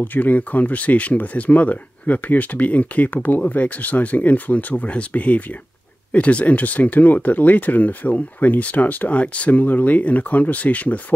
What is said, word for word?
during a conversation with his mother, who appears to be incapable of exercising influence over his behaviour. It is interesting to note that later in the film, when he starts to act similarly in a conversation with